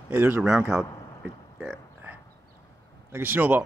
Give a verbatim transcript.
Hey, there's a round cow. Like a snowball.